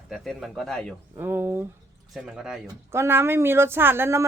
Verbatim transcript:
แต่เส้นมันก็ได้อยู่โอ้เส้นมันก็ได้อยู่ก็น้ำไม่มีรสชาติแล้วเนาะ